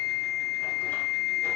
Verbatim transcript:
(no speech)